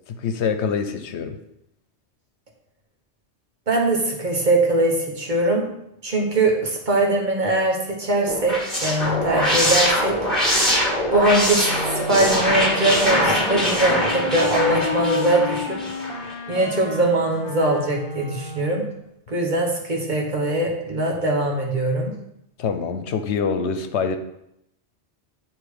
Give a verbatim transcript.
Sıkıysa Yakala'yı seçiyorum. Ben de Sıkıysa Yakala'yı seçiyorum. Çünkü Spider-Man'i eğer seçersek, yani tercih edersek, bu hem de Spider-Man'in yanına çok da anlaşmazlığa düşüp yine çok zamanımızı alacak diye düşünüyorum. Bu yüzden Sıkıysa Yakala'yla devam ediyorum. Tamam, çok iyi oldu Spider